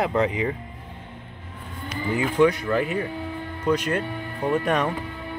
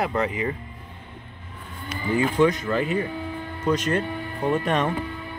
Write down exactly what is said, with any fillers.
right here. Where you push right here. Push it, pull it down.